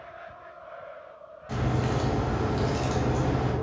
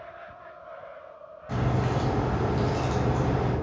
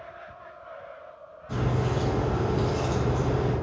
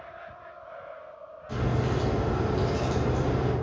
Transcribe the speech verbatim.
(no speech)